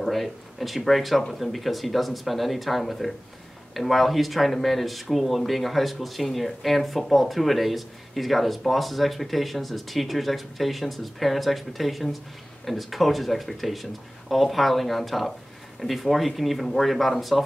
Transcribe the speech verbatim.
right? And she breaks up with him because he doesn't spend any time with her. And while he's trying to manage school and being a high school senior and football two-a-days, he's got his boss's expectations, his teacher's expectations, his parents' expectations, and his coach's expectations, all piling on top. And before he can even worry about himself